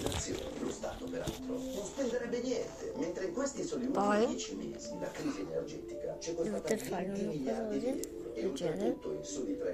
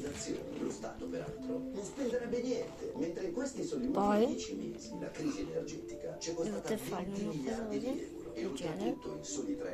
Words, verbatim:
Lo Stato, peraltro, non spenderebbe niente, mentre in questi soli ultimi dieci mesi la crisi energetica ci è costata venti miliardi di euro e oltretutto in soli tre